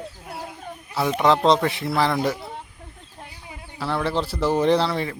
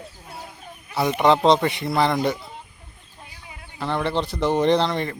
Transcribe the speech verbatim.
Ultra pro phishing മാൻ ഉണ്ട്. കാരണം അവിടെ കുറച്ച് ദൂരെ നിന്നാണ്